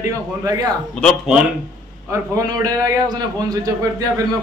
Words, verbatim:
Phone रह गया, मतलब फोन और, और फोन उड़ेगा गया, उसने फोन स्विच ऑफ कर दिया। फिर मैं